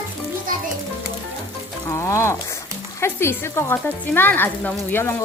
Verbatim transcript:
준비가 되는 거죠? 어, 할 수 있을 것 같았지만 아직 너무 위험한 것